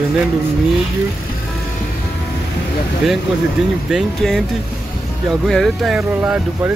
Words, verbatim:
Vendendo milho, bem cozidinho, bem quente, e alguns até está enrolado, parece